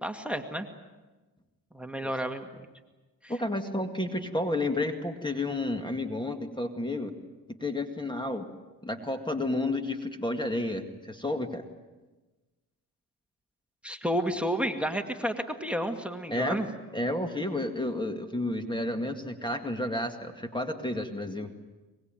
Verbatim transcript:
Tá certo, né? Vai melhorar bem muito. Pô, cara, mas você falou que de futebol, eu lembrei, pô, que teve um amigo ontem que falou comigo que teve a final da Copa do Mundo de Futebol de Areia. Você soube, cara? Soube, soube. A gente foi até campeão, se eu não me É, engano. é horrível. Eu, eu, eu vi os melhores momentos, né? Caraca, um jogaço, cara. Foi quatro a três, acho, o Brasil.